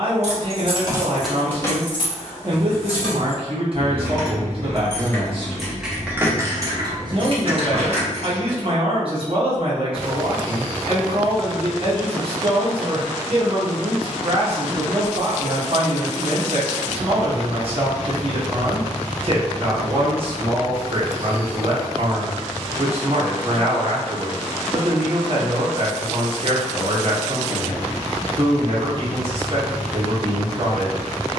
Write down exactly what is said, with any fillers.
I won't take another pill, I promise you. And with this remark, he retired sulkily to the back of the nest. Knowing no better, I used my arms as well as my legs for walking, and crawled under the edges of stones or hid among the roots of grasses with no thought on finding a few insects smaller than myself to feed upon. Kit got one small prick on his left arm, which smarted for an hour afterwards, but the needles had no effect upon the scarecrow or that something, who never even suspected they were being prodded.